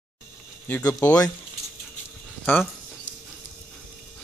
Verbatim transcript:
You a good boy? Huh?